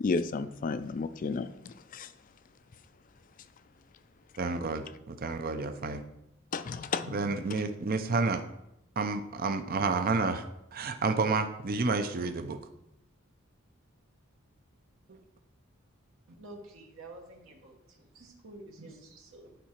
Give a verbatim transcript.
Yes, I'm fine. I'm okay now. Thank God. Oh, thank God you're fine. Then, Miss Hannah, um, um, uh, Hannah, Ampoma, did you manage to read the book? No, please. I wasn't able to. School resumes, so